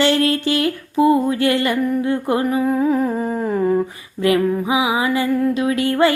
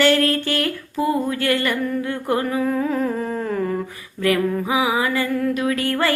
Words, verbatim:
తరిచి పూజలందుకొను బ్రహ్మానందుడివై